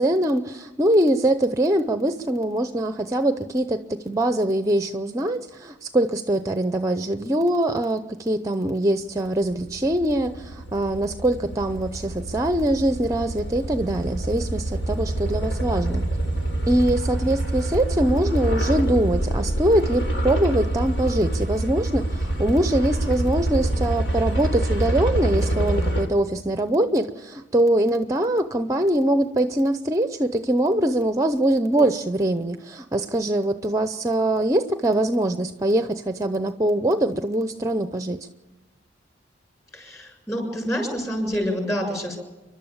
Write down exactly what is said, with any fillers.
сыном. Ну и за это время по-быстрому можно хотя бы какие-то такие базовые вещи узнать, сколько стоит арендовать жилье, э, какие там есть э, развлечения, э, насколько там вообще социальная жизнь развита и так далее, в зависимости от того, что для вас важно. И в соответствии с этим можно уже думать, а стоит ли пробовать там пожить. И, возможно, у мужа есть возможность а, поработать удаленно, если он какой-то офисный работник, то иногда компании могут пойти навстречу, и таким образом у вас будет больше времени. А скажи, вот у вас а, есть такая возможность поехать хотя бы на полгода в другую страну пожить? Ну, ты знаешь, на самом деле, вот да, ты сейчас